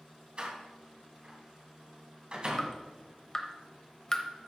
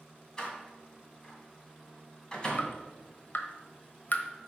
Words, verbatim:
(no speech)